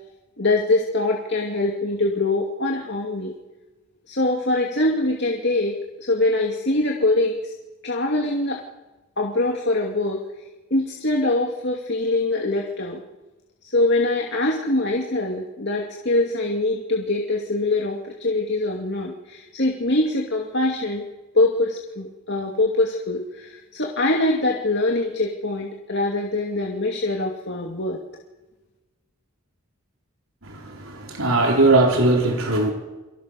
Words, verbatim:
Does this thought can help me to grow or harm me? So, for example, we can take so when I see the colleagues traveling abroad for a work instead of uh, feeling left out. So, when I ask myself that skills I need to get a similar opportunities or not, so it makes a compassion purposeful. Uh, purposeful. So, I like that learning checkpoint rather than the measure of uh, worth. Uh, you're absolutely true.